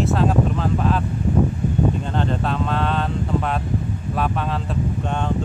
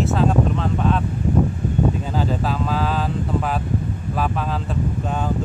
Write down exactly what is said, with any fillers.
Ini sangat bermanfaat dengan ada taman, tempat lapangan terbuka untuk